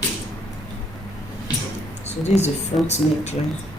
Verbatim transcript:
So this is the front neckline.